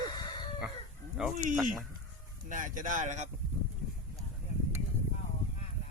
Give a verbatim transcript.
เอาตักมาน่าจะได้แล้วครับ